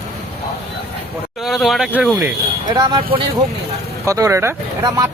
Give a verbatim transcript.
তোমারটা কিসের ঘুগনি? এটা আমার পনির ঘুগনি। কত করে এটা? এটা মাত্র